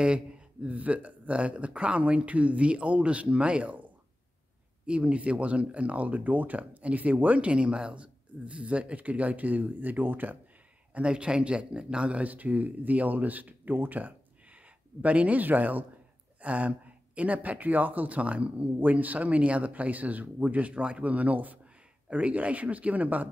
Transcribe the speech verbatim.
the, the, the crown went to the oldest male, even if there wasn't an older daughter. And if there weren't any males, the, it could go to the daughter. And they've changed that, and it now goes to the oldest daughter. But in Israel, um, in a patriarchal time, when so many other places would just write women off, a regulation was given about